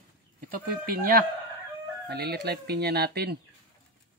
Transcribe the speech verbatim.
Ito po yung pinya. Malilit lang yung pinya natin.